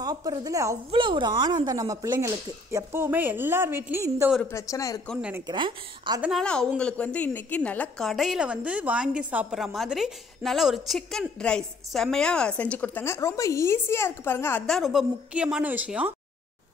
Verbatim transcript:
சாப்பிட்றதுல அவ்வளோ ஒரு ஆனந்தம் நம்ம பிள்ளைங்களுக்கு. எப்போவுமே எல்லார் வீட்லேயும் இந்த ஒரு பிரச்சனை இருக்கும்னு நினைக்கிறேன். அதனால் அவங்களுக்கு வந்து இன்றைக்கி நல்லா கடையில் வந்து வாங்கி சாப்பிட்ற மாதிரி நல்லா ஒரு சிக்கன் ரைஸ் செம்மையாக செஞ்சு கொடுத்தாங்க. ரொம்ப ஈஸியாக இருக்குது பாருங்கள், அதுதான் ரொம்ப முக்கியமான விஷயம்.